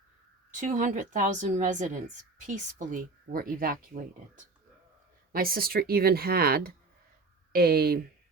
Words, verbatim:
two hundred thousand residents peacefully were evacuated. My sister even had a